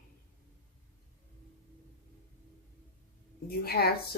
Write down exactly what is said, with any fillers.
You have